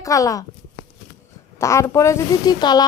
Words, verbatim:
কালা, তারপরে যদি তুই কালা